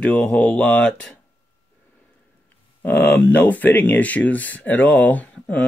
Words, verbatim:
do a whole lot. Um, no fitting issues at all. Uh,